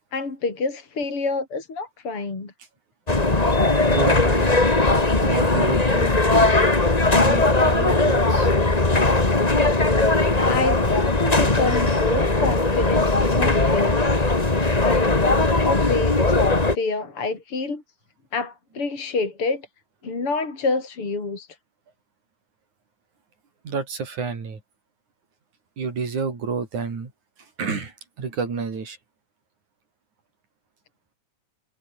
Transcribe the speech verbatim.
And biggest failure is not trying. I want to become more confident in my skills, but one of ways where I feel appreciated, not just used. That's a fair need. You deserve growth and recognition.